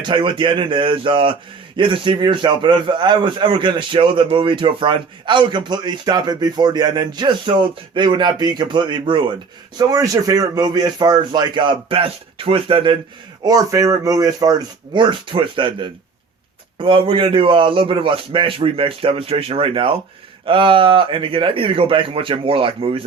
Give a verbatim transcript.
I'll tell you what the ending is. Uh, you have to see for yourself. But if I was ever going to show the movie to a friend, I would completely stop it before the ending, just so they would not be completely ruined. So where's your favorite movie as far as like uh, best twist ending, or favorite movie as far as worst twist ending? Well, we're going to do a little bit of a Smash remix demonstration right now. Uh, and again, I need to go back and watch some Warlock movies.